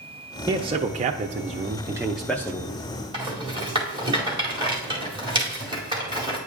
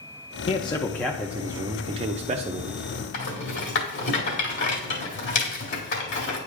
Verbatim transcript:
He had several cabinets in his room containing specimens.